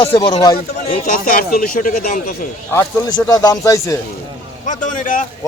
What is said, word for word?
আছে বড় ভাই, আটচল্লিশশো টাকা দাম চাইছে।